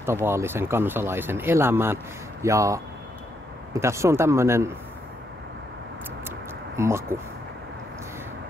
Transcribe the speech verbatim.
tavallisen kansalaisen elämään. Ja tässä on tämmönen maku.